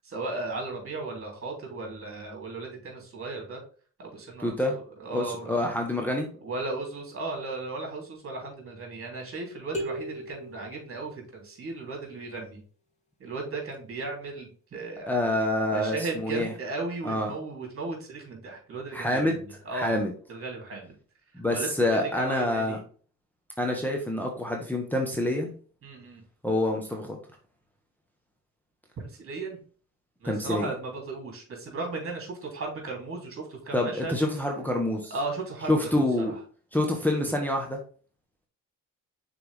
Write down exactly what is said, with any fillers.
سواء علي ربيع ولا خاطر ولا ولا الولاد التاني الصغير ده ابو سنه توتة. صغير. أس... اه. آه، حد مرغني. ولا أزوز، اه لا لا، ولا أزوز ولا حد من غني. انا شايف الواد الوحيد اللي كان عاجبني قوي في التمثيل الواد اللي بيغني. الواد ده كان بيعمل آه، آه مشاهد اسمه ايه؟ جامدة قوي اه وتموت وتموت صريخ من الضحك. الواد اللي كان حامد بيغني اه حامد. عبد الغالب حامد. ولا بس اسمه التاني آه، كان واحد تاني. انا انا شايف ان اقوى حد فيهم تمثيليا امم هو مصطفى خاطر. تمثيليا ما الصراحة تمثيليا. ما بطيقوش، بس برغم ان انا شفته في حرب كرموز وشفته في كام طب انت مشهد. شفت حرب كرموز؟ اه شفته في حرب كرموز شفته الصراحة. شفته في فيلم ثانية واحدة؟